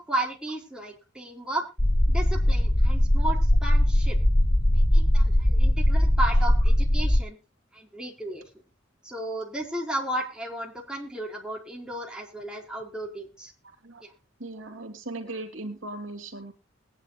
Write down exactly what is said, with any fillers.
qualities like teamwork, discipline, and sportsmanship, making them an integral part of education and recreation. So, this is uh, what I want to conclude about indoor as well as outdoor games. Yeah. Yeah, it's an a great information.